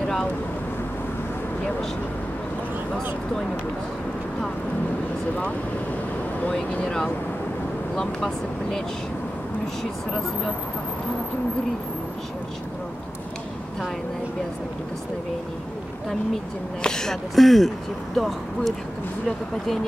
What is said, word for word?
Девушки, вас кто-нибудь так называл? Мой генерал, лампасы плеч, ключиц разлет, как тонким грифом черчит рот. Тайная бездна прикосновений, томительная сладость, вдох, выдох, как взлет и падение.